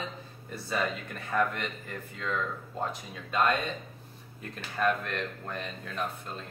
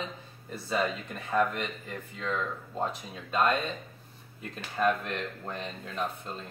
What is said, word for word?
is that you can have it if you're watching your diet. You can have it when you're not feeling